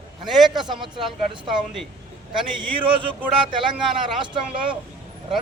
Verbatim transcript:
అనేక సంవత్సరాలు గడుస్తూ ఉంది. కానీ ఈరోజు కూడా తెలంగాణ రాష్ట్రంలో